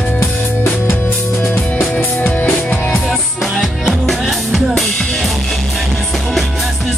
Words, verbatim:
Just like a raptor, and the smoking as the